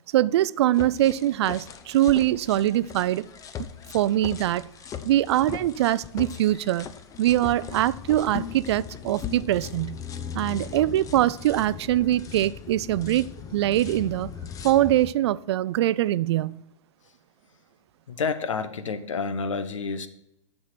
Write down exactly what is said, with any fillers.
So, this conversation has truly solidified for me that we aren't just the future, we are active architects of the present. And every positive action we take is a brick laid in the foundation of a greater India. That architect analogy is